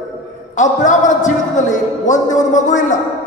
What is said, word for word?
ಅಬ್ರಾಮನ ಜೀವಿತದಲ್ಲಿ ಒಂದೇ ಒಂದು ಮಗು ಇಲ್ಲ.